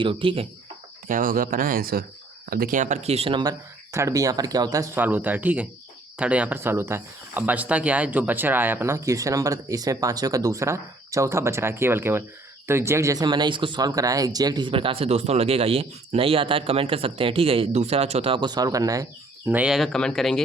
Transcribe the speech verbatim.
Zero. ठीक है, क्या होगा अपना आंसर। अब देखिए यहाँ पर क्वेश्चन नंबर थर्ड भी यहाँ पर क्या होता है, सॉल्व होता है। ठीक है, थर्ड यहाँ पर सॉल्व होता है। अब बचता क्या है, जो बच रहा है अपना क्वेश्चन नंबर, इसमें पाँचवें का दूसरा चौथा बच रहा है केवल केवल। तो एग्जैक्ट जैसे मैंने इसको सॉल्व कराया है, एग्जैक्ट इसी प्रकार से दोस्तों लगेगा। ये नहीं आता है कमेंट कर सकते हैं। ठीक है, दूसरा चौथा आपको सॉल्व करना है, नहीं आएगा कमेंट करेंगे।